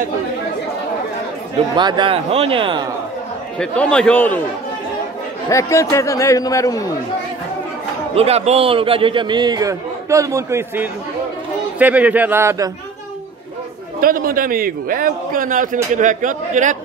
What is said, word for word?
Do bar da Rônia. Você toma jogo. Recanto Sertanejo número um. Lugar bom, lugar de gente amiga. Todo mundo conhecido. Cerveja gelada. Todo mundo amigo. É o canal Sinuquinha do Recanto, direto